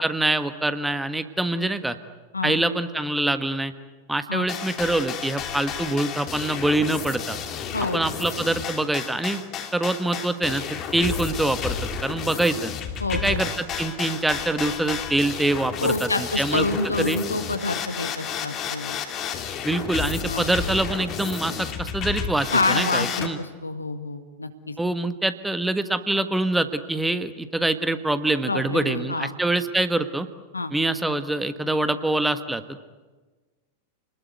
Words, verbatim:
वकार नाही, वकार नाही आणि एकदम म्हणजे नाही का, हां. खायला पण चांगलं लागलं नाही. मग अशा वेळेस मी ठरवलं, की ह्या फालतू भूलथापांना बळी न पडता आपण आपला पदार्थ बघायचा आणि सर्वात महत्त्वाचं आहे ना, ते तेल कोणतं वापरतात. कारण बघायचं, ते हो. काय करतात तीन तीन, चार चार दिवसाचं तेल ते वापरतात आणि त्यामुळे कुठेतरी बिलकुल आणि त्या पदार्थाला पण एकदम असा कसा तरीच वास येतो नाही का वास एकदम येतो. हो, हो. नक्कीच. हो, मग त्यात लगेच आपल्याला कळून जातं, की हे इथं काहीतरी प्रॉब्लेम आहे, गडबड आहे. प्रॉब्लेम आहे. मग हां. अशा वेळेस काय करतो, हां. मी असा ज एखादा वडापाववाला असला तर